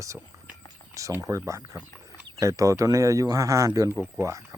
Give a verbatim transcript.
ส่งสองร้อยบาทครับไก่โตตัวนี้อายุห้าห้าเดือนกว่าๆครับ